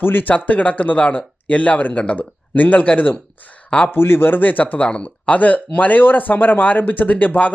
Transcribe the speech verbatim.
പുലി ചത്ത് കിടക്കുന്നതാണ് എല്ലാവരും കണ്ടത്. നിങ്ങൾ കരുതും ആ പുലി വെറുതെ ചത്തതാണെന്ന്. അത് മലയോര സമരം ആരംഭിച്ചതിൻ്റെ ഭാഗം